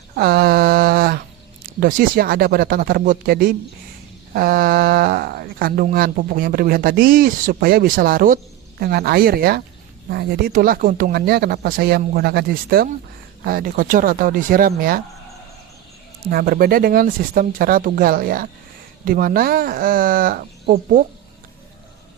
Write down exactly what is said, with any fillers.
uh, dosis yang ada pada tanah tersebut. Jadi uh, kandungan pupuknya berlebihan tadi supaya bisa larut dengan air ya. Nah, jadi itulah keuntungannya kenapa saya menggunakan sistem uh, dikocor atau disiram ya. Nah, berbeda dengan sistem cara tugal ya, dimana uh, pupuk